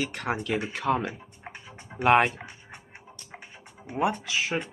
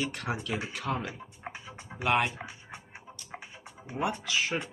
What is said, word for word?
He can't give a comment, like, what should